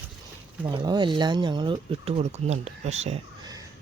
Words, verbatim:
വളമെല്ലാം ഞങ്ങൾ ഇട്ട് കൊടുക്കുന്നുണ്ട്. പക്ഷേ